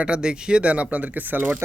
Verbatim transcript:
এটা দেখিয়ে দেন আপনাদেরকে সালোয়ারটা